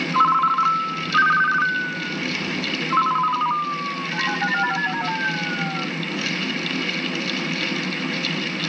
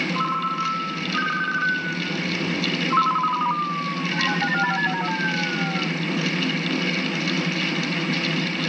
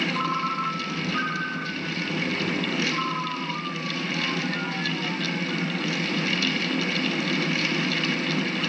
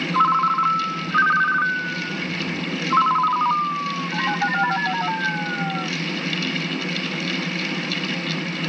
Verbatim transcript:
(no speech)